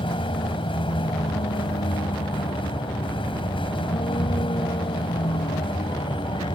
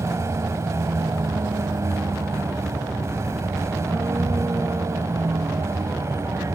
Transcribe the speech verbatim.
(no speech)